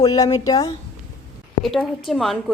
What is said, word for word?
বললাম এটা এটা হচ্ছে মানকো